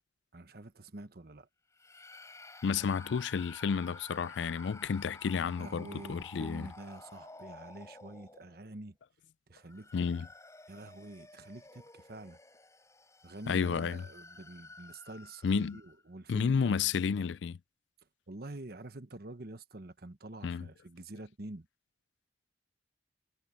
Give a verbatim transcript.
انا مش عارف انت سمعته ولا لا. ما سمعتوش الفيلم ده بصراحة، يعني ممكن تحكي لي عنه برضو قوي تقول الفيلم لي. ده يا صاحبي، عليه شوية اغاني تخليك مم. تبكي. يا لهوي، تخليك تبكي فعلا. اغاني ايوه ايوه. آه، بال- بالستايل مين الصعيدي. مين والفيلم ده ممثلين اللي فيه؟ والله عارف انت الراجل يا اسطى اللي كان طالع مم. في في الجزيرة اتنين.